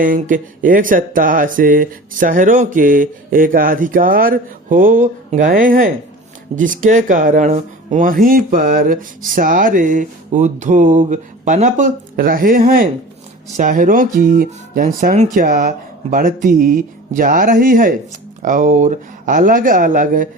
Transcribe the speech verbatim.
Bank एक सप्ताह से शहरों के एकाधिकार हो गए हैं, जिसके कारण वहीं पर सारे उद्योग पनप रहे हैं। शहरों की जनसंख्या बढ़ती जा रही है और अलग अलग